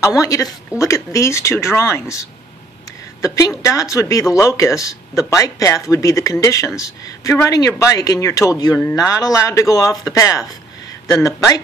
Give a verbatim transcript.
I want you to look at these two drawings. The pink dots would be the locus, the bike path would be the conditions. If you're riding your bike and you're told you're not allowed to go off the path, then the bike